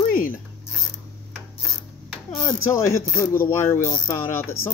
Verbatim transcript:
green. Until I hit the hood with a wire wheel and found out that some